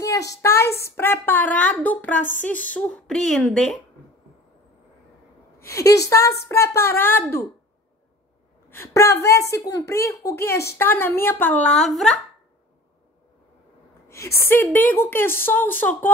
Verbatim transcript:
Estás preparado para se surpreender? Estás preparado para ver se cumprir o que está na minha palavra? Se digo que sou socorro,